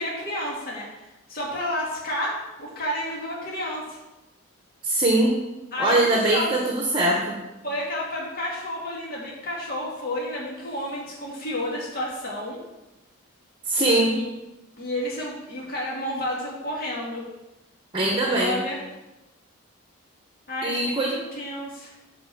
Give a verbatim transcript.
a criança, né? Só pra lascar, o cara envolveu a criança. Sim. Aí, olha, ainda bem que tá tudo certo. Foi aquela coisa do cachorro ali, ainda bem que o cachorro foi, ainda bem que o homem desconfiou da situação. Sim. E, e, ele, e o cara malvado saiu correndo. Ainda bem. Olha. Ai, e coisa...